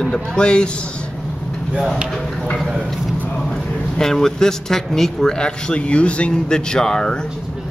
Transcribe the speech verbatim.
into place. And with this technique, we're actually using the jar